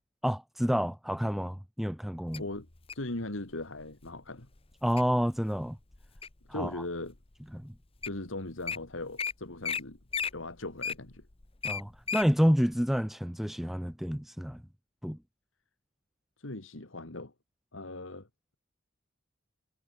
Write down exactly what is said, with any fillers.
哦，知道，好看吗？你有看过吗？我最近去看就是觉得还蛮好看的，哦，真的哦，就我觉好，得去看。就是终局战后他有这部算是有把他救回来的感觉。哦，那你终局之战前最喜欢的电影是哪一部？最喜欢的哦呃，